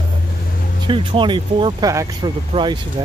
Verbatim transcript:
two twenty-four packs for the price of that.